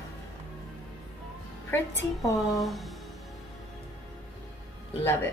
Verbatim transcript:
Pretty ball. Love it.